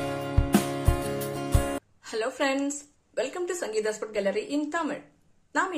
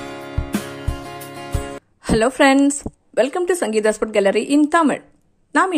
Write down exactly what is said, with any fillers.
Hello friends, welcome to Sangeetha's Food Gallery in Tamil. நாம்